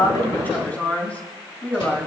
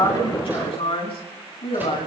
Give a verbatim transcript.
In which our times realize